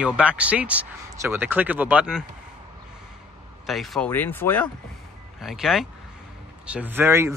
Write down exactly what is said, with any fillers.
your back seats. So with the click of a button, they fold in for you. Okay, so very